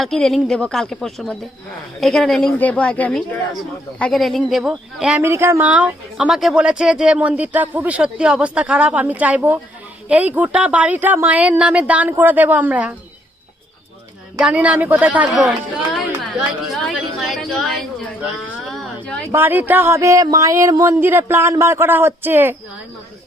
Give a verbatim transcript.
কালকে রেলিং দেবো, কালকে পরশুর মধ্যে এখানে রেলিং দেবো। আগে আমি আগে রেলিং দেবো। এই আমেরিকার মাও আমাকে বলেছে যে মন্দিরটা খুবই সত্যি অবস্থা খারাপ, আমি চাইবো এই গোটা বাড়িটা মায়ের নামে দান করে দেব। আমরা জানি না আমি কোথায় থাকবো, বাড়িটা হবে মায়ের মন্দিরে প্ল্যান বার করা হচ্ছে।